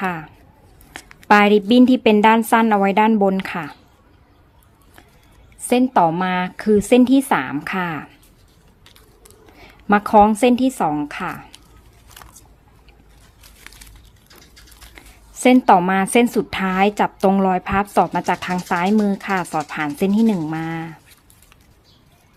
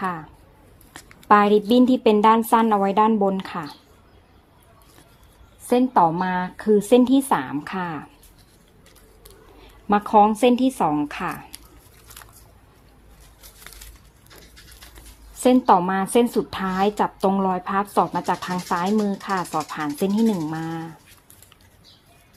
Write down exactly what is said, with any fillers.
ค่ะปลายริบบิ้นที่เป็นด้านสั้นเอาไว้ด้านบนค่ะเส้นต่อมาคือเส้นที่สามค่ะมาคล้องเส้นที่สองค่ะเส้นต่อมาเส้นสุดท้ายจับตรงรอยพับสอดมาจากทางซ้ายมือค่ะสอดผ่านเส้นที่หนึ่งมา